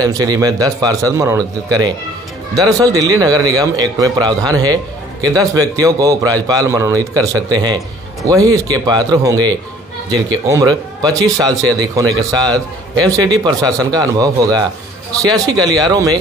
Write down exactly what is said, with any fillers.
MCD में दस पार्षद मनोनीत करें। दरअसल दिल्ली नगर निगम एक्ट में प्रावधान है कि दस व्यक्तियों को उपराज्यपाल मनोनीत कर सकते हैं, वही इसके पात्र होंगे जिनकी उम्र पच्चीस साल से अधिक होने के साथ एमसीडी प्रशासन का अनुभव होगा। सियासी गलियारों में